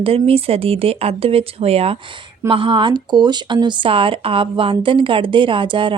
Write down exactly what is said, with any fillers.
ਪੰਦਰਵੀਂ ਸਦੀ ਦੇ ਅੱਧ ਵਿੱਚ ਹੋਇਆ। ਮਹਾਨਕੋਸ਼ ਅਨੁਸਾਰ ਆਪ ਵਾਂਦਨਗੜ੍ਹ ਦੇ ਰਾਜਾ